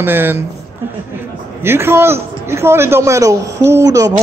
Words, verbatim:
And you call you call it no matter who the